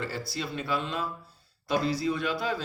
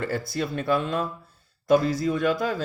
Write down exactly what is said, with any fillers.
H C F निकालना तब easy हो जाता है